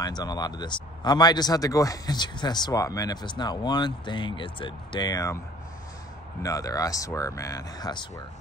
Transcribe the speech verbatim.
on a lot of this. I might just have to go ahead and do that swap, man. If it's not one thing, it's a damn another. I swear, man. I swear.